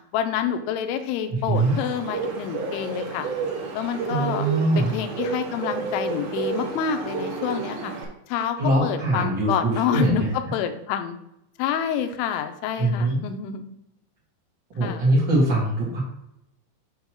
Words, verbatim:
วันนั้นหนูก็เลยได้เพลงโปรดเพิ่มมาอีก หนึ่ง เพลงเลยค่ะ แล้วมันก็เป็นเพลงที่ให้กำลังใจหนูดีมาก ๆ เลยในช่วงเนี้ยค่ะ เช้าเพราก็เะผปิด่ฟาัง นยูทก่อนู หนอน ก็เปิดฟัง ใช่ค่ะ ใช่ค่อือฮะ ึ โอ้โฮ ค่ะ อันนี้คือฟังทุก พ